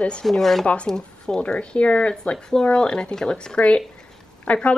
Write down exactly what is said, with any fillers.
This newer embossing folder here. It's like floral and I think it looks great. I probably